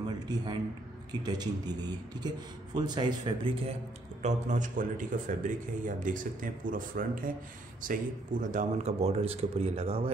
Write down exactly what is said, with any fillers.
Multi hand की touching दी गई है। ठीक है, फुल साइज़ फैब्रिक है, टॉप नॉच क्वालिटी का फैब्रिक है। ये आप देख सकते हैं, पूरा फ्रंट है, सही है। पूरा दामन का बॉर्डर इसके ऊपर ये लगा हुआ है।